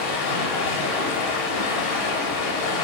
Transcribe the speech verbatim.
(no speech)